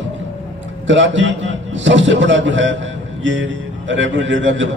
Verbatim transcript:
कराची सबसे बड़ा जो है ये रेवेन्यू